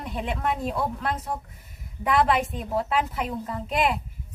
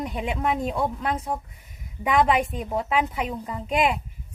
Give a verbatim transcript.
helep mani ob mangsok da bai se botan phayung kangke